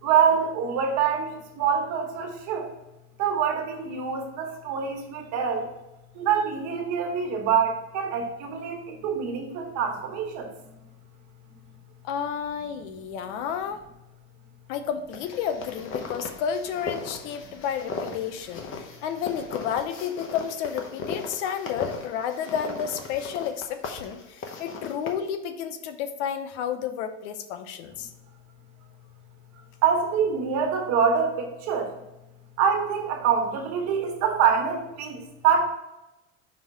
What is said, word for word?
Well, over time, small cultural shift. The word we use, the stories we tell, the behavior we reward can accumulate into meaningful transformations. Uh, yeah, I completely agree because culture is shaped by repetition, and when equality becomes the repeated standard rather than the special exception, it truly begins to define how the workplace functions. As we near the broader picture, I think accountability is the final piece that